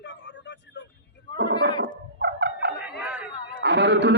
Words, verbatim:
আবারও